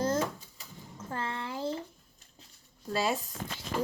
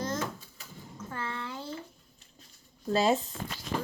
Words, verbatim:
Cry less